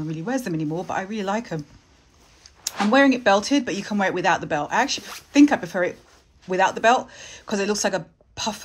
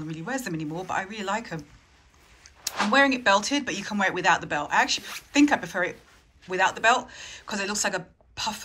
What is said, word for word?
really wears them anymore, but I really like them. I'm wearing it belted, but you can wear it without the belt. I actually think I prefer it without the belt because it looks like a puff